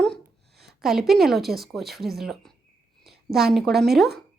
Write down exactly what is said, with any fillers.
కలిపి నిల్వ చేసుకోవచ్చు ఫ్రిడ్జ్లో. దాన్ని కూడా మీరు